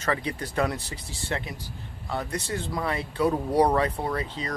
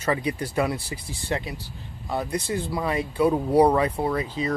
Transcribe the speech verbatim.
Try to get this done in sixty seconds. Uh, this is my go-to-war rifle right here.